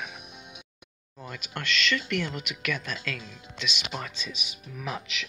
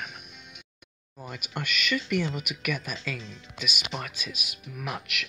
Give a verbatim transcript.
Right, I should be able to get that ink despite its much